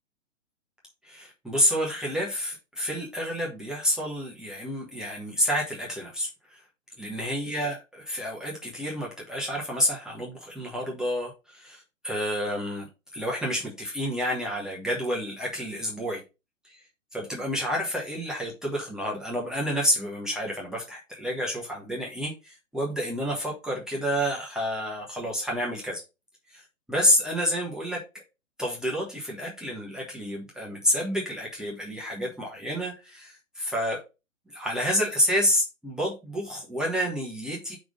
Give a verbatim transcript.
بُص، هو الخلاف في الأغلب بيحصل يا إم يعني ساعة الأكل نفسه، لإن هي في أوقات كتير ما بتبقاش عارفة مثلًا إحنا هنطبخ إيه النهارده، آمم، لو إحنا مش متفقين يعني على جدول أكل الأسبوعي، فبتبقى مش عارفة إيه اللي هيتطبخ النهارده، أنا ب أنا نفسي بابقى مش عارف، أنا بافتح التلاجة أشوف عندنا إيه، وأبدأ إن أنا أفكّر كده ه خلاص هنعمل كذا. بس أنا زي ما باقول لك تفضيلاتي في الأكل إن الأكل يبقى متسبِّك، الأكل يبقى ليه حاجات معيّنة، فعلى هذا الأساس باطبخ وأنا نيّتي